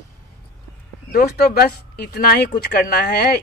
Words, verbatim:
दोस्तों बस इतना ही कुछ करना है।